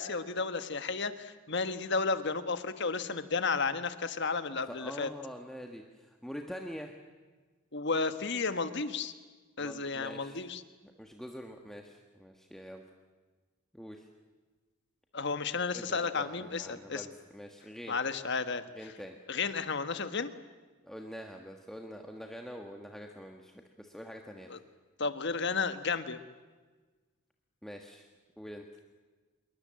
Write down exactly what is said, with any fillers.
اسيا ودي دوله سياحيه. مالي دي دوله في جنوب افريقيا ولسه مدانا على عينينا في كاس العالم اللي قبل اللي فات. اه مالي. موريتانيا وفي مالديفز يعني مالديفز مش جزر. ماشي ماشي يلا قول. هو مش انا لسه سألك عن مين؟ اسأل اسأل. ماشي غين. معلش عادي عادي. غين تاني. غين احنا ما قلناش الغين؟ قلناها بس قلنا قلنا غانا وقلنا حاجة كمان مش فاكر بس قول حاجة تانية. طب غير غانا جامبيا. ماشي قول انت.